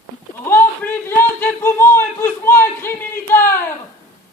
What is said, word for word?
Remplis bien tes poumons et pousse-moi un cri militaire.